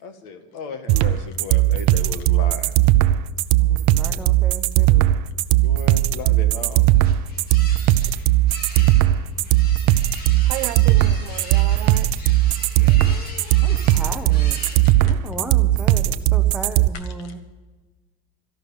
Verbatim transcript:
I said, Lord have mercy, boy, if A J was live. Not gonna pass through. Boy, not at all. How y'all feeling this morning? Y'all alright? I'm tired. I don't know why I'm tired. I'm so tired this morning.